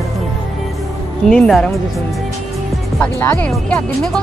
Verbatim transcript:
नींद आ रहा मुझे सुन के। पगला गए हो क्या? दिन में